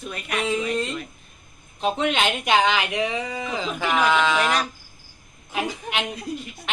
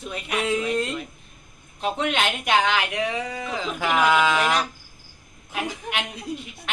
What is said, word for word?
สวยค่ะสวยสวยขอบคุณหลายที่จากอายเด้อขอบคุณพี่น้อยจะสวยนะอันอัน